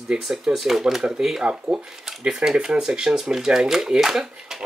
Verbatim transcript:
देख सकते हो, इसे ओपन करते ही आपको डिफरेंट डिफरेंट सेक्शंस मिल जाएंगे एक